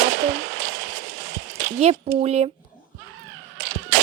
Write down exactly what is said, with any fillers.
Є пулі.